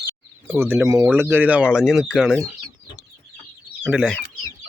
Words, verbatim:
ഇതിൻ്റെ മുകളിൽ കയറി ഇതാ വളഞ്ഞ് നിൽക്കുകയാണ്, കണ്ടില്ലേ?